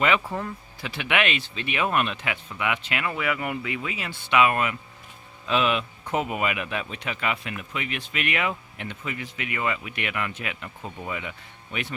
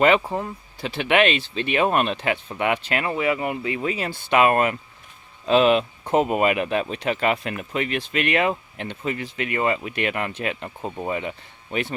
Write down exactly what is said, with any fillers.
Welcome to today's video on the Tats for Life channel. We are going to be reinstalling a carburetor that we took off in the previous video and the previous video that we did on Jetna carburetor. The reason